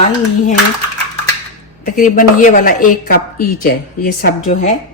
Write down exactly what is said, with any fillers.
दाल ली है तकरीबन ये वाला एक कप ईच है, ये सब जो है